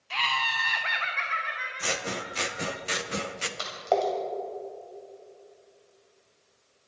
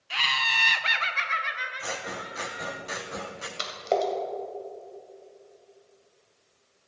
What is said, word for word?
(no speech)